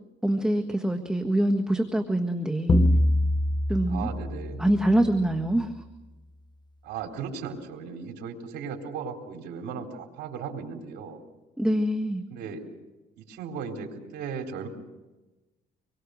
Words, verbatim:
엄지께서 이렇게 우연히 보셨다고 했는데 좀 아 네네. 많이 달라졌나요? 아 그렇진 않죠. 왜냐면 이게 저희 또 세계가 좁아 갖고 이제 웬만하면 다 파악을 하고 있는데요. 네. 근데 이 친구가 인제 그때 젊